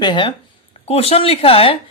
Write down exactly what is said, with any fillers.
पे है। क्वेश्चन लिखा है